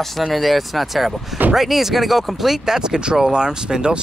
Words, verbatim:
Under there, it's not terrible. Right knee is going to go complete. That's control arm spindle.